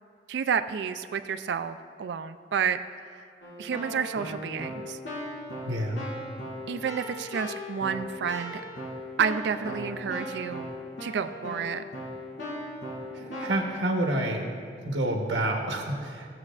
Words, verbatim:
to that peace with yourself alone. But humans are social beings. Yeah. Even if it's just one friend, I would definitely encourage you to go for it. How how would I go about